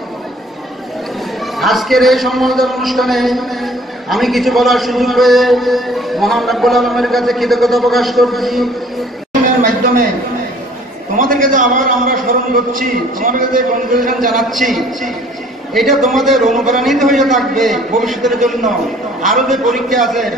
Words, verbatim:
আজকের এই সম্মানিত অনুষ্ঠানে আমি কিছু বলার সুযোগ পেয়ে মহান রব্বুল আলামিনের কাছে কৃতজ্ঞতা প্রকাশ করছি। মাধ্যমে তোমাদেরকে যে আবার আমরা স্মরণ করছি, তোমাদেরকে যে কনগ্রেচুলেশন জানাচ্ছি, এটা তোমাদের অনুপ্রাণিত হয়ে থাকবে ভবিষ্যতের জন্য। আরো যে পরীক্ষা আছে